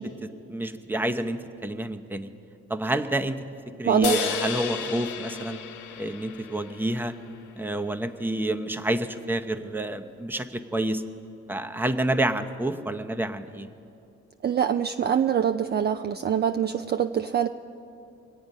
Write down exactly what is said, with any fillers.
بت مش بتبقي عايزة إن أنتِ تكلميها من تاني، طب هل ده أنتِ ما تفتكري أقدرش. هل هو خوف مثلًا إن أنتِ تواجهيها آآ، والّا أنتِ مش عايزة تشوفيها غير بشكل كويس، فهل ده نابع عن خوف والّا نابع عن إيه؟ لأ، مش مأمنة لرد فعلها خلاص، أنا بعد ما شُفت رد الفعل